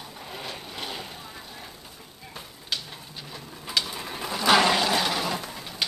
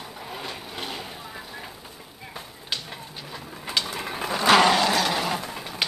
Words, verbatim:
(no speech)